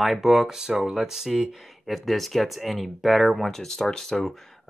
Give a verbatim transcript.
my book. So let's see if this gets any better once it starts to